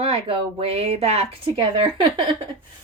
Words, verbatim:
I go way back together.